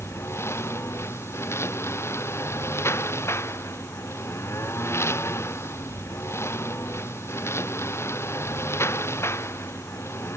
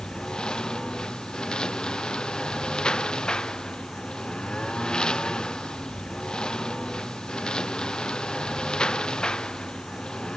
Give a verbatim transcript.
(no speech)